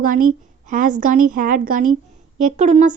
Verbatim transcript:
కానీ హ్యాస్ కానీ హ్యాడ్ కానీ ఎక్కడున్నా